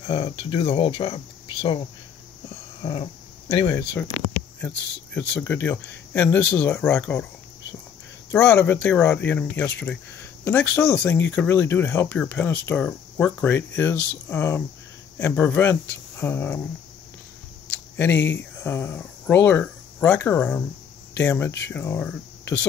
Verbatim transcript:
uh, to do the whole job. So uh, anyway, it's a it's it's a good deal. And this is a Rock Auto. So they're out of it. They were out in them yesterday. The next other thing you could really do to help your Pentastar work great is um, and prevent um, any uh, roller rocker arm damage, you know, or